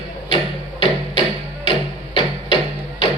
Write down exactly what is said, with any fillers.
(no speech)